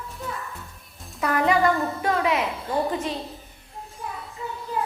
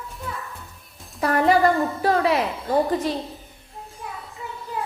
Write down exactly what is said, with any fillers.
തല അതാ മുട്ടും അവിടെ നോക്ക് ചെയ്.